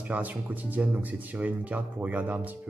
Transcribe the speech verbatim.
inspiration quotidienne, donc c'est tirer une carte pour regarder un petit peu